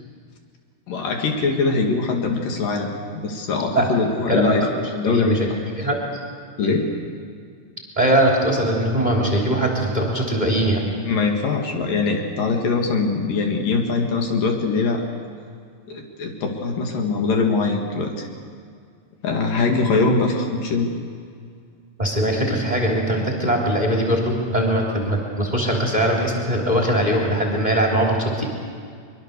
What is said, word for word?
ما اكيد كده كده هيجيبوا حد قبل كاس العالم، بس اعتقد لا ان هو ايه اللي كلام هيحصل مش الدوري مش هيكون في حد. ليه؟ ايوه انا كنت بسأل ان هم مش هيجيبوا حد في الثلاث ماتشات الباقيين يعني. ما ينفعش، لا يعني تعالى كده مثلا، يعني ينفع انت مثلا دلوقتي اللعيبه اتطبقت مثلا مع مدرب معين دلوقتي، آه، هاجي اغيرهم بقى في اخر ماتشين؟ بس ما هي الفكره في حاجه ان انت محتاج تلعب باللعيبه دي برضو قبل ما ت- ما ما تخش على كاس العالم، بحيث انت تبقى واخد عليهم لحد ما يلعب معاهم ماتشات تقيله.